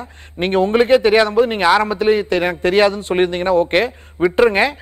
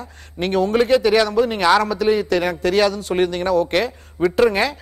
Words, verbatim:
நீங்க உங்களுக்கே தெரியாத போது நீங்க ஆரம்பத்திலே எனக்கு தெரியாதுன்னு சொல்லியிருந்தீங்கன்னா ஓகே விட்டுருங்க.